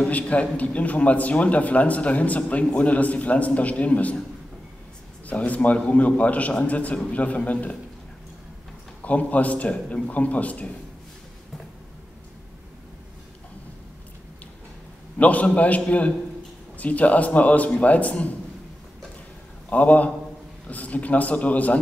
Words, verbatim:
Möglichkeiten, die Information der Pflanze dahin zu bringen, ohne dass die Pflanzen da stehen müssen. Ich sage jetzt mal homöopathische Ansätze und Wiederfermente. Komposte im Komposttee. Noch so ein Beispiel, sieht ja erstmal aus wie Weizen, aber das ist eine knasterdürre Sand.